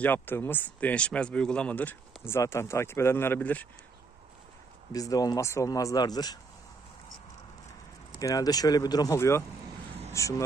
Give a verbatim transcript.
yaptığımız değişmez bir uygulamadır. Zaten takip edenler bilir. Bizde olmazsa olmazlardır. Genelde şöyle bir durum oluyor. Şunları